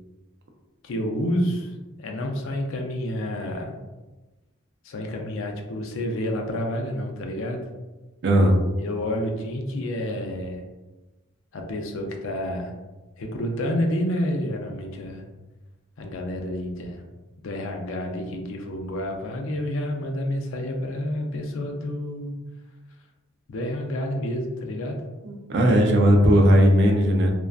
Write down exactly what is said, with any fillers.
que eu uso é não só encaminhar, só encaminhar, tipo, o C V lá pra vaga, não, tá ligado? Ah, Eu olho quem que é a pessoa que tá recrutando ali, né? Geralmente a, a galera ali de- do R H ali que divulgou a vaga, e eu já mando a mensagem pra pessoa do, do R H ali mesmo, tá ligado? ah, é chamado por hiring manager, né?